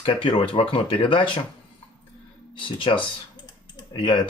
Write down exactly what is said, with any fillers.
скопировать в окно передачи. Сейчас я